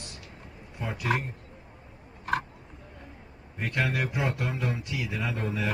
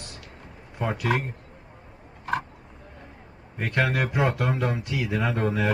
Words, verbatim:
fartyg. Vi kan ju prata om de tiderna då när